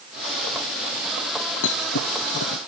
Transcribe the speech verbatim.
(no speech)